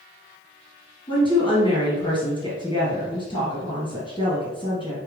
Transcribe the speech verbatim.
When two unmarried persons get together and talk upon such delicate subjects,